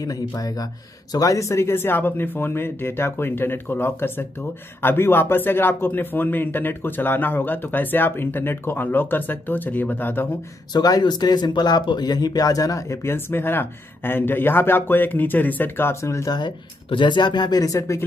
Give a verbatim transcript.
नहीं पाएगा। So guys इस तरीके से आप अपने फोन में डेटा को, इंटरनेट को लॉक कर सकते हो। अभी वापस से अगर आपको अपने फोन में इंटरनेट को चलाना होगा तो कैसे आप इंटरनेट को अनलॉक कर सकते हो चलिए बताता हूँ। सो गाइस उसके लिए सिंपल आप यहीं पे आ जाना, एपीएंस में है ना, एंड यहाँ पे आपको एक नीचे रिसेट का ऑप्शन मिलता है। तो जैसे आप यहाँ पे रिसेट पे